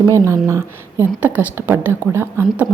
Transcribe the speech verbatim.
నాన్న ఎంత కష్టపడ్డా కూడా అంత